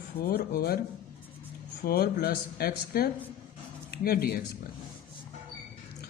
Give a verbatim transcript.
Four over four plus x square या D x square.